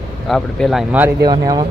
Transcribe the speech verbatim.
આપણે પહેલાં મારી દેવાની આમાં